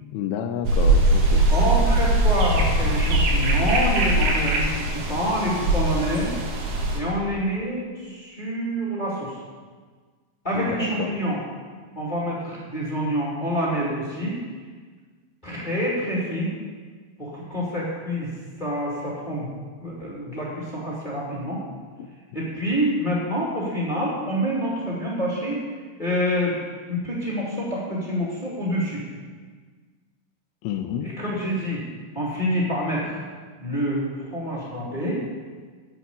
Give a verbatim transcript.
D'accord, ok. On prépare les champignons, on les condamnés, et on les met sur la sauce. Avec les D'accord. champignons, on va mettre des oignons en lamelles aussi, très très fines, pour que quand ça cuise, ça, ça prend euh, de la cuisson assez rapidement. Et puis, maintenant, au final, on met notre viande hachée, euh, petit morceau par petit morceau au-dessus. Mhm. Et comme j'ai dit, on finit par mettre le fromage râpé